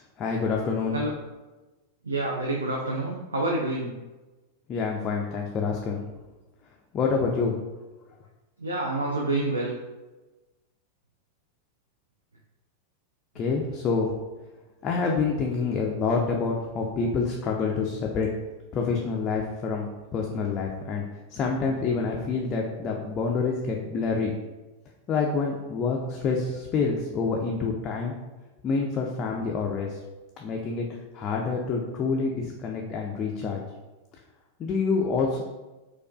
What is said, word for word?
Hi, good afternoon. Hello. Yeah, very good afternoon. How are you doing? Yeah, I'm fine. Thanks for asking. What about you? Yeah, I'm also doing well. Okay, so I have been thinking a lot about how people struggle to separate professional life from personal life, and sometimes even I feel that the boundaries get blurry. Like when work stress spills over into time meant for family or rest, making it harder to truly disconnect and recharge. Do you also